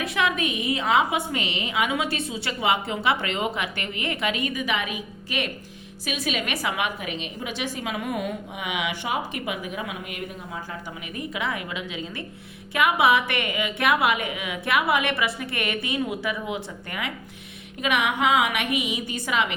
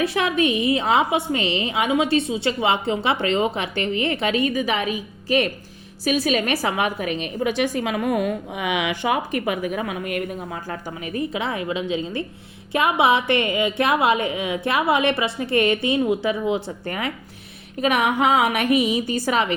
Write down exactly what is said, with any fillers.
परीक्षार्थी आपस में अनुमति सूचक वाक्यों का प्रयोग करते हुए खरीदारी के సిల్సిలే మే సంవాద్ కరేంగే. ఇప్పుడు వచ్చేసి మనము షాప్ కీపర్ దగ్గర మనం ఏ విధంగా మాట్లాడతాం అనేది ఇక్కడ ఇవ్వడం జరిగింది. క్యా బాతే క్యా వాలే క్యా వాలే ప్రశ్నకే తీన్ ఉత్తర్ హో సక్తే హై. ఇక్కడ హా నహీ తీసరా